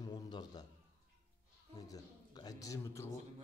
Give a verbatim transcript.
он дарда. Неде? Әджімі тұр ол?